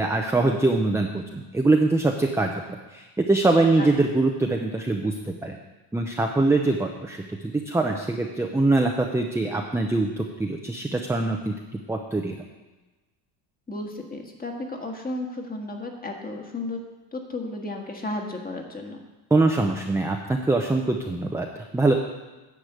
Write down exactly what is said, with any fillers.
আর সহজে অনুদান পৌঁছানো, এগুলো কিন্তু সবচেয়ে কার্যকর। এতে সবাই নিজেদের গুরুত্বটা কিন্তু আসলে বুঝতে পারে এবং সাফল্যের যে গল্প সেটা যদি ছড়ান সেক্ষেত্রে অন্য এলাকাতে যে আপনার যে উদ্যোগটি রয়েছে সেটা ছড়ানোর কিন্তু একটি পথ তৈরি হয়। বুঝতে পেরেছি। তো আপনাকে অসংখ্য ধন্যবাদ এত সুন্দর তথ্যগুলো দিয়ে আমাকে সাহায্য করার জন্য। কোনো সমস্যা নেই। আপনাকে অসংখ্য ধন্যবাদ। ভালো